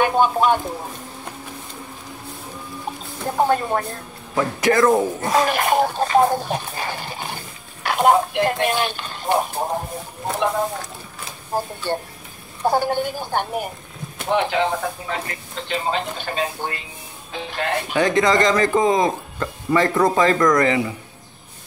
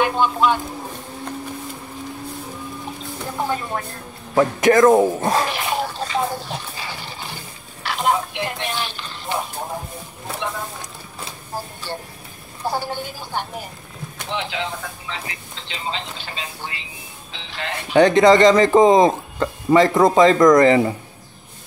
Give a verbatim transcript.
Yung mga abogado. Yan po mayuman. Pajero! Wala, kita na yan. Wala na mo. Pajero. Kasi hindi ka lilinis na yan. Oo, tsaka matasing mga pajero makanya kasi may tuwing... Kaya ginagamit ko microfiber yan.